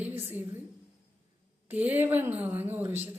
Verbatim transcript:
தயவு செய்து தேவைன்னாதாங்க ஒரு விஷயத்தை